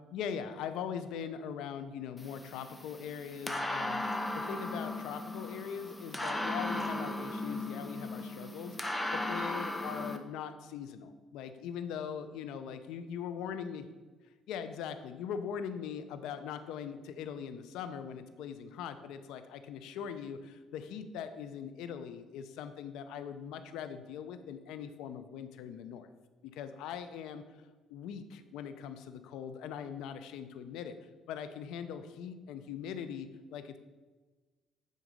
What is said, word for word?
Yeah, yeah. I've always been around, you know, more tropical areas. Um, the thing about tropical areas is that we always have our issues, yeah, we have our struggles, but they are not seasonal. Like, even though, you know, like you, you were warning me. Yeah, exactly. You were warning me about not going to Italy in the summer when it's blazing hot, but it's like, I can assure you, the heat that is in Italy is something that I would much rather deal with than any form of winter in the north, because I am weak when it comes to the cold, and I am not ashamed to admit it, but I can handle heat and humidity like it's